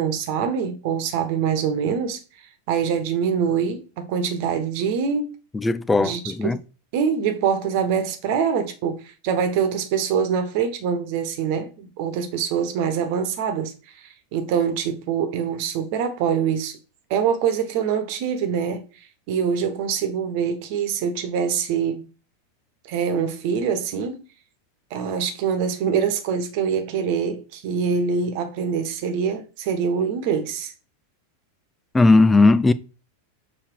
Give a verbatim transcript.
não sabe, ou sabe mais ou menos, aí já diminui a quantidade de, De de, portas, tipo, né? e de portas abertas para ela. Tipo, já vai ter outras pessoas na frente, vamos dizer assim, né? Outras pessoas mais avançadas. Então, tipo, eu super apoio isso. É uma coisa que eu não tive, né? E hoje eu consigo ver que se eu tivesse, é, um filho assim, eu acho que uma das primeiras coisas que eu ia querer que ele aprendesse seria, seria o inglês. Uhum.